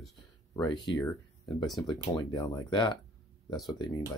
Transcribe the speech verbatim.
right here. And by simply pulling down like that, that's what they mean by